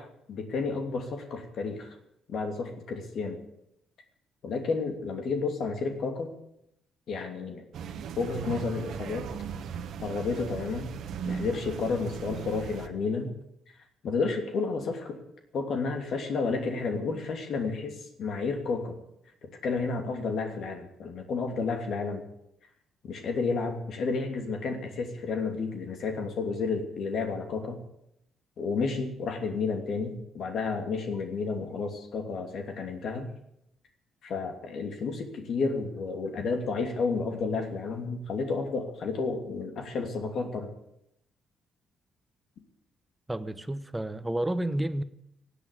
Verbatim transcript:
بتاني أكبر صفقة في التاريخ بعد صفقة كريستيانو. ولكن لما تيجي تبص على مسيرة كاكا يعني وجهة نظر الإصابات قربته تماما، مقدرش يكرر مستواه الخرافي مع الميلان. ما تقدرش تقول على صفقة كاكا إنها الفاشلة، ولكن إحنا بنقول فاشلة من حيث معايير كاكا. أنت بتتكلم هنا عن أفضل لاعب في العالم، فلما يكون أفضل لاعب في العالم مش قادر يلعب، مش قادر يحجز مكان أساسي في ريال مدريد، لأن ساعتها مصاب أوزيل اللي لعب على كاكا ومشي وراح للميلان تاني، وبعدها مشي من الميلان وخلاص كاكا ساعتها كان انتهى. فالفلوس الكتير والأداء الضعيف أوي من أفضل لاعب في العالم خليته أفضل خليته من أفشل الصفقات طبعا. طب بتشوف آه، هو روبن جه